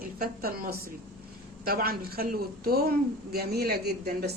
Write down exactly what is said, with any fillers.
الفتة المصري طبعا بالخل والثوم جميلة جدا. بس